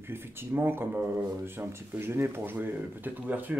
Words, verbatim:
Puis effectivement, comme euh, c'est un petit peu gêné pour jouer peut-être l'ouverture,